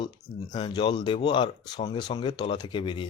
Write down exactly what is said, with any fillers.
জল দেব আর সঙ্গে সঙ্গে তলা থেকে বেরিয়ে